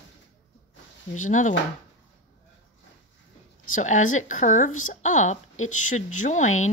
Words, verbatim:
Here's another one. So as it curves up, it should join